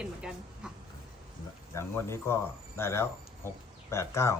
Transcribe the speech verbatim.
เหมือนกันค่ะอย่างงวดนี้ก็ได้แล้วหกแปดเก้า